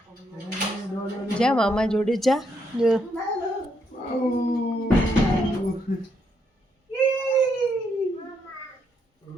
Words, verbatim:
જા મામા જોડે જા.